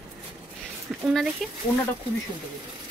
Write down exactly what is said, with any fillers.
ওনা দেখি, ওনাটা খুবই সুন্দর।